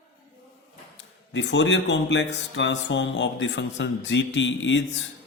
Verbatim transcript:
The Fourier complex transform of the function g t is